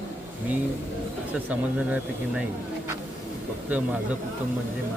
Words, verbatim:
मी असं समजण्यापैकी नाही, फक्त माझं कुटुंब म्हणजे